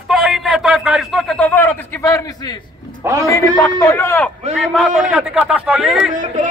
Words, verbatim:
Αυτό είναι το ευχαριστώ και το δώρο της κυβέρνησης. Μην υπακτολιώ βημάτων για την καταστολή.